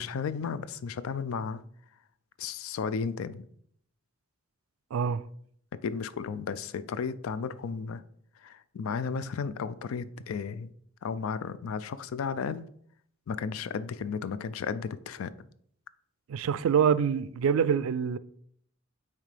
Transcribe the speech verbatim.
مش هنجمع، بس مش هتعمل مع السعوديين تاني. اه. أكيد مش كلهم، بس طريقة تعاملهم معانا مثلا، أو طريقة إيه، أو مع مع الشخص ده على الأقل ما كانش قد كلمته، ما كانش قد الاتفاق. الشخص اللي هو بي- جايب لك ال... ال...